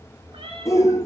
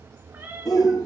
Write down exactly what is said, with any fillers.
(no speech)